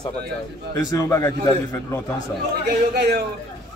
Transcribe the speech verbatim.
Et c'est un bagage qui t'a fait longtemps ça.